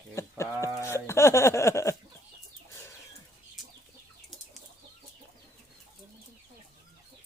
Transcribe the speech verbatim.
Fine.